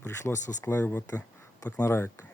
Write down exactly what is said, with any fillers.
Прийшлося склеювати так на рейки.